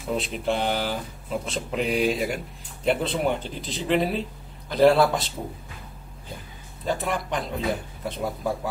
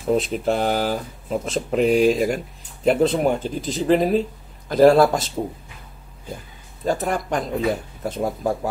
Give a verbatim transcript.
terus kita noto spray, ya kan, diatur semua. Jadi disiplin ini adalah napasku. Ya, ya terapan. Oh ya, kita sholat empat